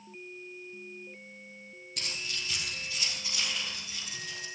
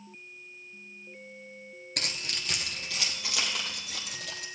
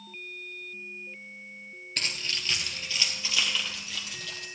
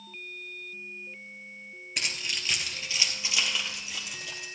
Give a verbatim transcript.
(no speech)